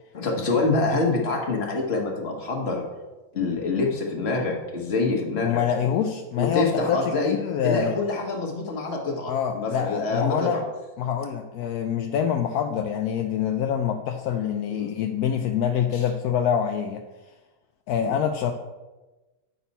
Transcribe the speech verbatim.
طب سؤال بقى، هل بتعكنن عليك لمّا تبقى محضّر ال اللبس في دماغك، الزي في وما دماغك الاقيهوش؟ ما هي ما وتفتح آه بتحصلش تلاقي كتير. تلاقي كل حاجة مضبوطة ما عدا قطعة اه لا، مثلًا، ما أهم هو انا قطعة. ما هقول لك، مش دايما بحضر يعني، هي دي نادرا ما بتحصل ان يتبني في دماغي كده بصورة لا وعية. آه، انا اتش-